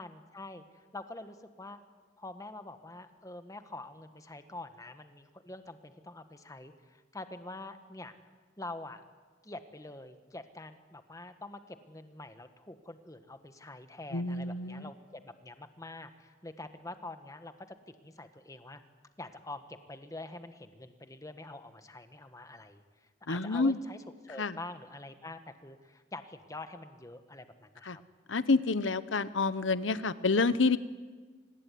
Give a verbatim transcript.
อัน ใช่ เราก็เลยรู้สึกว่า พอแม่มาบอกว่า "เออ แม่ขอเอาเงินไปใช้ก่อนนะ มันมี ค เรื่องจำเป็นที่ต้องเอาไปใช้" กลายเป็นว่า เนี่ย เราอะเกลียดไปเลย เกลียดการแบบว่าต้องมาเก็บเงินใหม่ แล้วถูกคนอื่นเอาไปใช้แทอืน อะไรแบบเนี้ย เราม เกลียดแบบเนี้ยมาก ๆ เลยกลายเป็นว่า ตอนเนี้ยเราก็จะติดนิสัยตัวเองว่า อยากจะออมเก็บไปเรื่อย ๆ ให้มันเห็นเงินไปเรื่อย ๆ ไม่เอาออกมาใช้ ไม่เอามาอะไร ออา าจจะเอาไว้ใช้ฉุกเฉคิน่ะ บ้าง หรืออะไรบ้าง แต่คืออยากเห็นยอดให้มันเยอะ อะไรแบบนั้นน่ะคค่ะ รับ อา จริง ๆ แล้วการออมเงินเนี่ยค่ะ เป็นเรื่องที่ ด